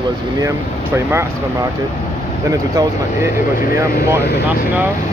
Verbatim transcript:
It was renamed Primark Supermarket. Then in two thousand eight it was renamed Mall International.